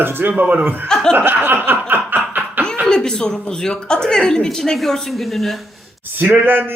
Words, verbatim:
Senin babanın. Niye öyle bir sorumuz yok? Atı verelim içine görsün gününü. Sinirlendiğin